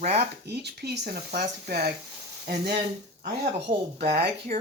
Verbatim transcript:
wrap each piece in a plastic bag, and then I have a whole bag here